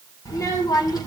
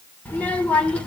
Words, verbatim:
No one